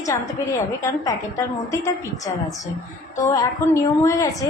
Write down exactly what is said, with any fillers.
জানতে পেরে যাবে, কারণ প্যাকেটটার মধ্যেই তার পিকচার আছে। তো এখন নিয়ম হয়ে গেছে